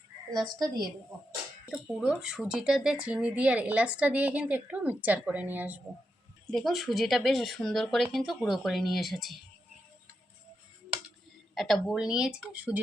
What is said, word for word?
এলাচটা দিয়ে দেবো। একটু পুরো সুজিটাতে চিনি দিয়ে আর এলাচটা দিয়ে কিন্তু একটু মিক্সচার করে নিয়ে আসবো। দেখুন সুজিটা বেশ সুন্দর করে কিন্তু গুঁড়ো করে নিয়ে এসেছি। একটা বোল নিয়েছি, সুজি